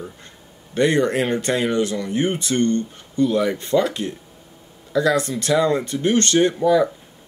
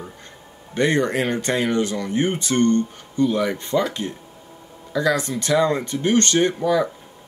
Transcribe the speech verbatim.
They are entertainers on YouTube who like, fuck it. I got some talent to do shit. Why,